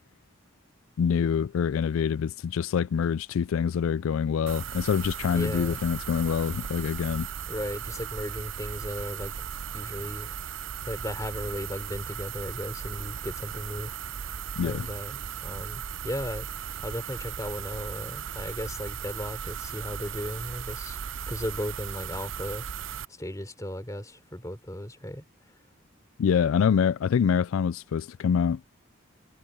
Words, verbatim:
new or innovative is to just like merge two things that are going well instead of just trying yeah. to do the thing that's going well like again. Right, just like merging things that are like usually like that haven't really like been together, I guess, and you get something new. Yeah. Like that. Um, yeah, I'll definitely check that one out. Uh, I guess like Deadlock, let's see how they're doing. I guess because they're both in like alpha stages still, I guess, for both those, right? Yeah, I know. Mar- I think Marathon was supposed to come out